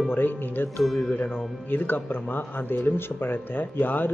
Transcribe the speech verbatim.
முறை நீங்க தூவி விடணும். இதுக்கப்புறமா அந்த எலுமிச்சை பழத்தை யாரு